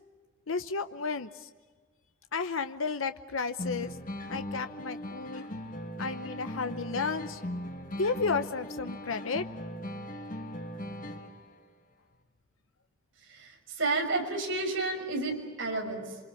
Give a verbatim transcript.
List your wins. I handled that crisis. I kept my cool. I made a healthy lunch. Give yourself some credit. Self appreciation isn't arrogance,